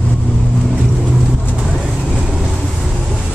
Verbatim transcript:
(no speech)